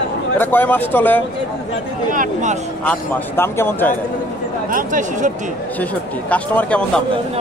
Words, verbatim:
এটা কয় মাস চলে? আট মাস। আট মাস। দাম কেমন চাইলে? দাম চাই ছেষট্টি। ছেষট্টি। কাস্টমার কেমন দাম দেয়?